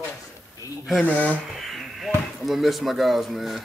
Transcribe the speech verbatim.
Hey, man. I'm gonna miss my guys, man.